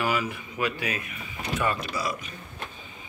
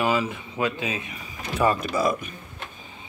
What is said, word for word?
on what they talked about.